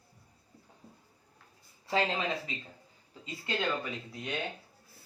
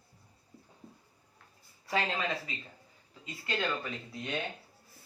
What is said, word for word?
sign ए minus B का, तो इसके जगह पर लिख दिए